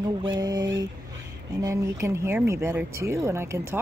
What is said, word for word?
away, and then you can hear me better too, and I can talk